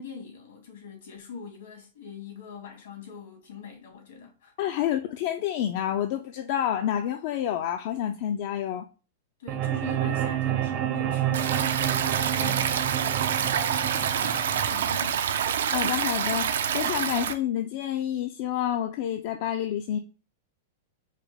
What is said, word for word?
电影，就是结束一个呃一个晚上就挺美的，我觉得。啊，还有露天电影啊，我都不知道哪边会有啊，好想参加哟。对，就是一般夏天的时候会有这种露天电影。好的，好的，非常感谢你的建议，希望我可以在巴黎旅行。